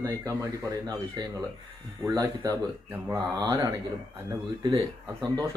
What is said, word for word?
നയിക്കാൻ വേണ്ടി പറയുന്ന ആ വിഷയങ്ങൾ ഉള്ള കിതാബ് നമ്മൾ ആരാണെങ്കിലും എന്നെ വീട്ടിൽ അത് സന്തോഷം